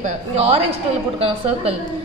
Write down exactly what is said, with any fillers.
இங்கே orange colour போட்டிருக்காங்க circle